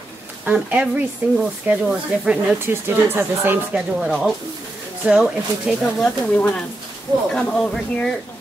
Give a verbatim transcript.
Um, every single schedule is different. No two students have the same schedule at all. So if we take a look and we want to come over here